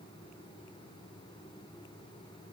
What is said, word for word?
(no speech)